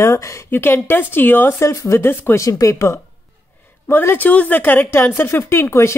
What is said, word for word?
you can test yourself with this question paper. Modala choose the correct answer. fifteen questions